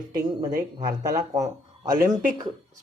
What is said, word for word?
लिफ्टिंगमध्ये भारताला कॉ ऑलिम्पिक